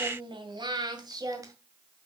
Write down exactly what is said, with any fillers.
un melaggio.